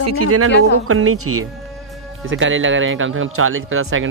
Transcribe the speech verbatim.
ऐसी चीजें ना लोगों को करनी चाहिए। जैसे गले लग रहे हैं कम से कम चालीस पचास सेकंड